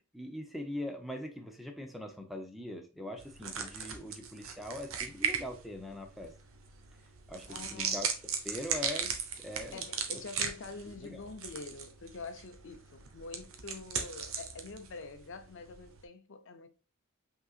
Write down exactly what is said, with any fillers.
E e seria mas aqui, você já pensou nas fantasias? Eu acho assim, que o de o de policial é sempre legal ter, né, na festa. Acho que o de policial e copeiro é é É, eu tinha pensado no de legal. bombeiro, porque eu acho isso muito é é meio brega, mas ao mesmo tempo é muito